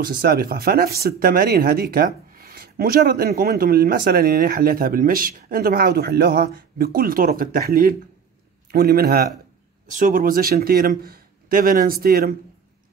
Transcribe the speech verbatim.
السابقة. فنفس التمارين هذيك مجرد انكم انتم المسألة اللي انا حليتها بالمش انتم عاودوا حلوها بكل طرق التحليل، واللي منها superposition theorem، Thevenin's theorem،